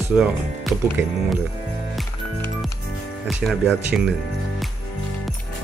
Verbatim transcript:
之后都不给摸的。那现在比较亲人。